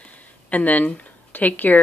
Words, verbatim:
and then take your